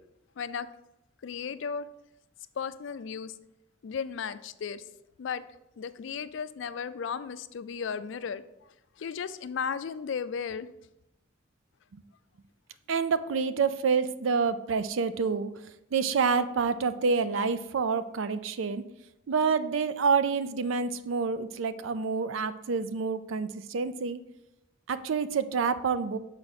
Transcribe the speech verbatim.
When a creator's personal views didn't match theirs, but the creators never promised to be your mirror. You just imagine they were. And the creator feels the pressure too. They share part of their life for connection, but their audience demands more. It's like a more access, more consistency. Actually, it's a trap on book